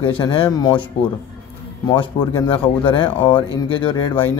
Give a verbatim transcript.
Location है मौजपुर। मौजपुर के अंदर कबूतर हैं और इनके जो रेट भाई